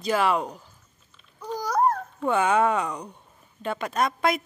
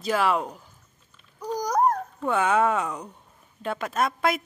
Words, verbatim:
Jauh. Wow. Dapat apa itu?